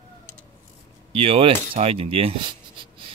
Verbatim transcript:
有嘞，差一点点。